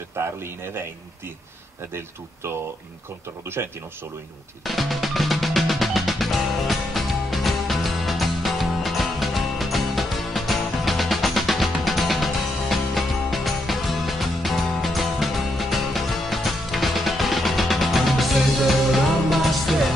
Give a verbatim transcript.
gettarli in eventi eh, del tutto mh, controproducenti, non solo inutili.